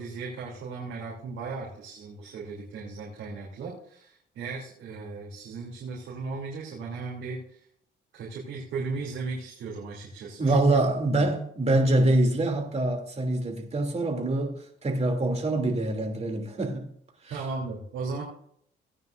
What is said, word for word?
Diziye karşı olan merakım bayağı arttı sizin bu söylediklerinizden kaynaklı. Eğer e, sizin için de sorun olmayacaksa ben hemen bir kaçıp ilk bölümü izlemek istiyorum açıkçası. Valla ben bence de izle. Hatta sen izledikten sonra bunu tekrar konuşalım, bir değerlendirelim. Tamamdır. O zaman